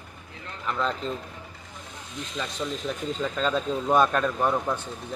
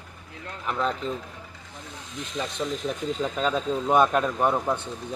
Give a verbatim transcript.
আমরা কেউ বিশ লাখ চল্লিশ লাখ তিরিশ লাখ টাকা দিয়ে কেউ লোহা কাঠের ঘরও করছে।